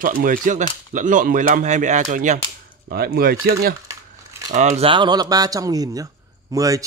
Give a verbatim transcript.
chọn mười chiếc đây, lẫn lộn mười lăm hai mươi A cho anh em. Đấy, mười chiếc nhá. À, giá của nó là ba trăm nghìn nhá. mười